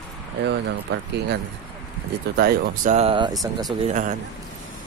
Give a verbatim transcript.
Ayun ang parkingan. Dito tayo sa isang gasolinahan.